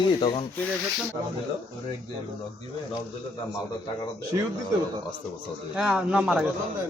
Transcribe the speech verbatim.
তখন হ্যাঁ না মারা গেছে।